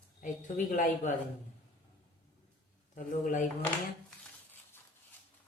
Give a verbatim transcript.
ਇੱਥੋਂ ਵੀ ਗਲਾਈ ਪਾ ਦੇਣੀ, ਥੱਲੋਂ ਗਲਾਈ ਪਾਉਣੀ ਆ।